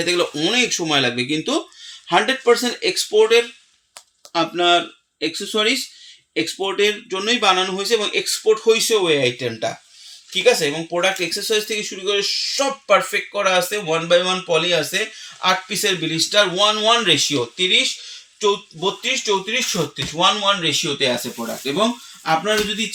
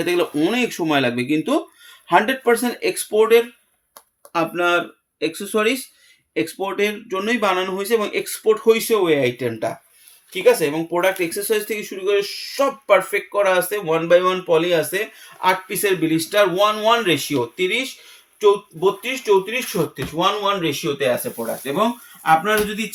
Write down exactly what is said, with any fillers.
গেলে অনেক সময় লাগবে, কিন্তু হান্ড্রেড পার্সেন্ট এক্সপোর্টের আপনার অ্যাক্সেসরিজ এক্সপোর্টের জন্যই বানানো হয়েছে এবং এক্সপোর্ট হয়েছে ওই আইটেমটা, ঠিক আছে। এবং প্রোডাক্ট অ্যাক্সেসরিজ থেকে শুরু করে সব পারফেক্ট করা আছে, ওয়ান বাই ওয়ান পলি আছে, আট পিসের ব্লিস্টার, ওয়ান ওয়ান রেশিও, তিরিশ চৌ বত্রিশ চৌত্রিশ ছত্রিশ ওয়ান ওয়ান রেশিওতে আছে প্রোডাক্ট। এবং আপনারা যদি